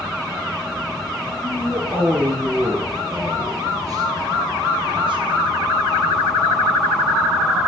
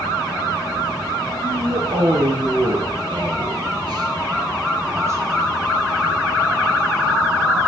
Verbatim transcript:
Oh,